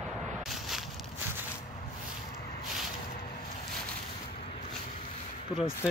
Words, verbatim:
Burası